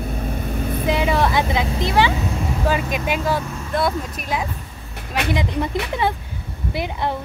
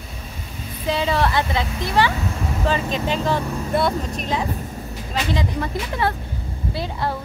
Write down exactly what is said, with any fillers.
Cero atractiva porque tengo dos mochilas. Imagínate, imagínate ver a